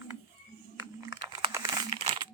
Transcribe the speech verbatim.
(no speech)